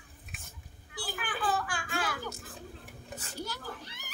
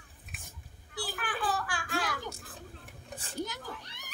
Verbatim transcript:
一二哦啊啊！